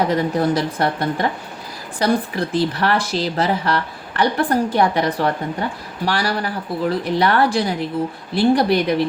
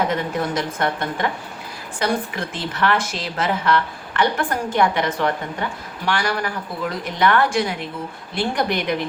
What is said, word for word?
ಆಗದಂತೆ ಹೊಂದಲು ಸ್ವಾತಂತ್ರ್ಯ, ಸಂಸ್ಕೃತಿ, ಭಾಷೆ, ಬರಹ, ಅಲ್ಪಸಂಖ್ಯಾತರ ಸ್ವಾತಂತ್ರ್ಯ, ಮಾನವನ ಹಕ್ಕುಗಳು, ಎಲ್ಲ ಜನರಿಗೂ ಲಿಂಗಭೇದವಿಲ್ಲ